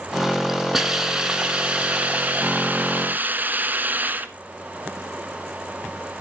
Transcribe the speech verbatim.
(no speech)